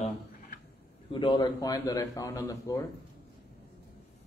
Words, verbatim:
a two dollar coin that I found on the floor.